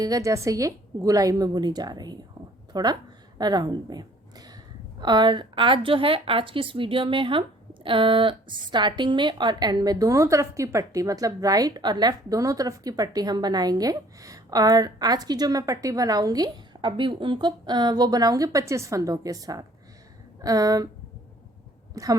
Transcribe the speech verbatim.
जैसे ये गोलाई में बुनी जा रही हो, थोड़ा राउंड में। और आज जो है आज की इस वीडियो में हम स्टार्टिंग में और एंड में दोनों तरफ की पट्टी, मतलब राइट और लेफ्ट दोनों तरफ की पट्टी हम बनाएंगे। और आज की जो मैं पट्टी बनाऊंगी अभी उनको आ, वो बनाऊंगी पच्चीस फंदों के साथ। आ, हम